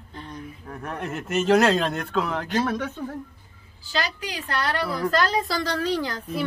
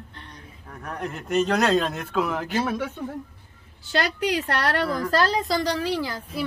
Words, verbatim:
Ajá, yo le agradezco. ¿A quién mandaste? Shakti y Sahara González son dos niñas.